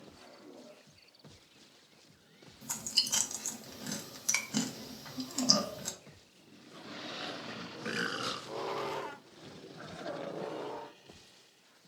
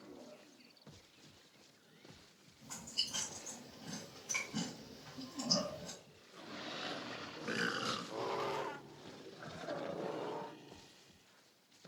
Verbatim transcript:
(no speech)